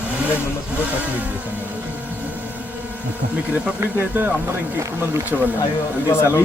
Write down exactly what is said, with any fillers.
Hundred members కూడా certificate చేశాను. మీకు రిపబ్లిక్ అయితే అందరూ ఇంకా ఎక్కువ మంది వచ్చేవాళ్ళు.